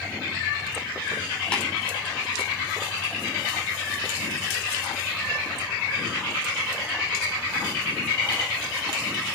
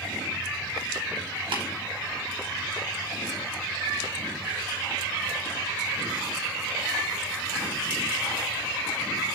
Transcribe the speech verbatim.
(no speech)